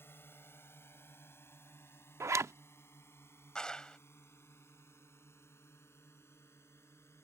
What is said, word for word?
(no speech)